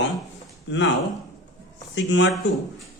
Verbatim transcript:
Now sigma two